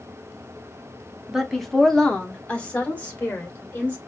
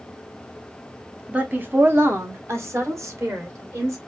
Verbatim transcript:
But before long, a subtle spirit of inspiration